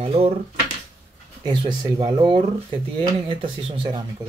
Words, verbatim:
valor. Eso es el valor que tienen. Estas sí son cerámicos.